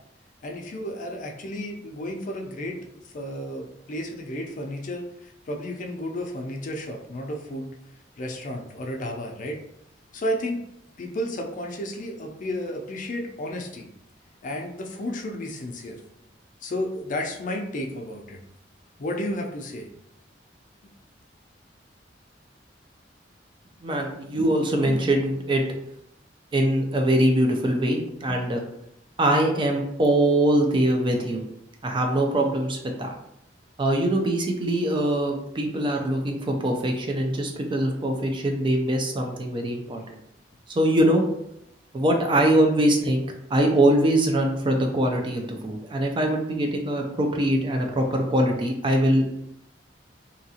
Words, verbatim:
And if you are actually going for a great uh, place with a great furniture, probably you can go to a furniture shop, not a food restaurant or a dhaba, right? So I think people subconsciously appear, appreciate honesty, and the food should be sincere. So that's my take about it. What do you have to say? Man, you also mentioned it in a very beautiful way, and uh, I am all there with you. I have no problems with that. Uh, you know, basically, uh, people are looking for perfection, and just because of perfection, they miss something very important. So, you know, what I always think, I always run for the quality of the food, and if I will be getting a appropriate and a proper quality, I will